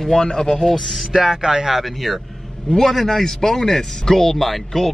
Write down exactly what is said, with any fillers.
One of a whole stack I have in here. What a nice bonus. Gold mine, gold